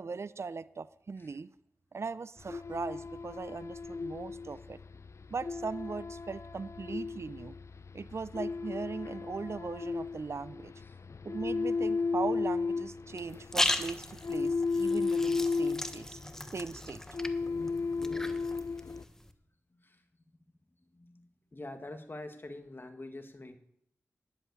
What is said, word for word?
village dialect of Hindi, and I was surprised because I understood most of it. But some words felt completely new. It was like hearing an older version of the language. It made me think how languages change from place to place, even within the same place, same state. Yeah, that is why studying languages, you know,